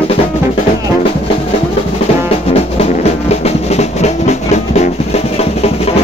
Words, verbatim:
(no speech)